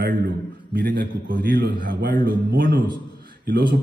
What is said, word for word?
miren el cocodrilo, el jaguar, los monos, y luego